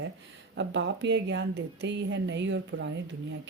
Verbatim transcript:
है। अब बाप यह ज्ञान देते ही है नई और पुरानी दुनिया